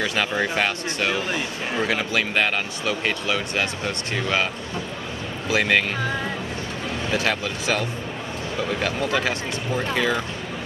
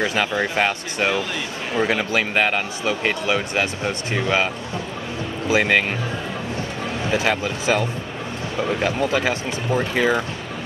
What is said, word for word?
It's not very fast, so we're going to blame that on slow page loads as opposed to uh, blaming the tablet itself. But we've got multitasking support here.